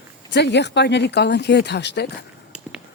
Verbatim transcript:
Ձեր եղբայրների կալանքի հետ հաշտեք։